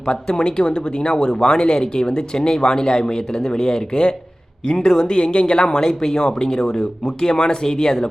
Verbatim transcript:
பத்து மணிக்கு வந்து பார்த்திங்கன்னா ஒரு வானிலை அறிக்கை வந்து சென்னை வானிலை ஆய்வு மையத்திலேருந்து வெளியாயிருக்கு. இன்று வந்து எங்கெங்கெல்லாம் மழை பெய்யும் அப்படிங்கிற ஒரு முக்கியமான செய்தி அதில்